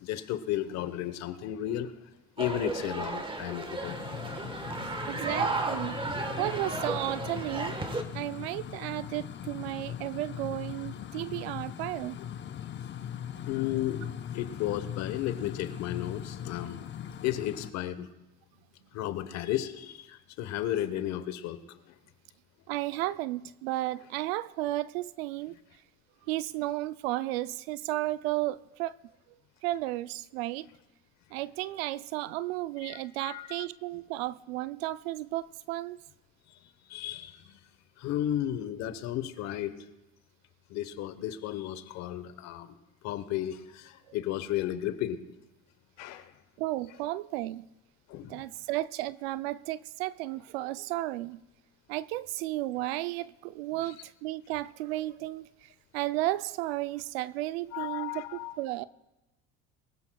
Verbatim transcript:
just to feel grounded in something real, even it's a long time ago. Exactly. What was the author name? I might add it to my ever-growing T B R pile. Hmm, it was by, let me check my notes. Um, yes, it's by Robert Harris. So, have you read any of his work? I haven't, but I have heard his name. He's known for his historical thr- thrillers, right? I think I saw a movie adaptation of one of his books once. Hmm, that sounds right. This was this one was called um, Pompeii. It was really gripping. Oh, Pompeii. That's such a dramatic setting for a story. I can see why it would be captivating. I love stories that really paint a picture.